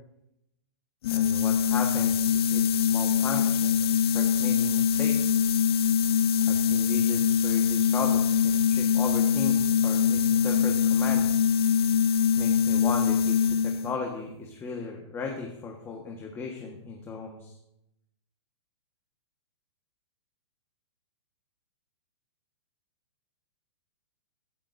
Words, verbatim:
And what happens if malfunctions start making mistakes? I've seen videos where these robots can trip over things or misinterpret commands. Makes me wonder if the technology is really ready for full integration into homes.